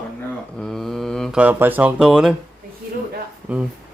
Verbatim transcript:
อืมก็ไปสองตัวนึงไปขี่ลูกแล้วอืม